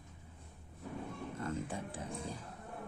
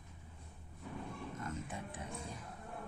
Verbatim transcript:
अंदर डालिए।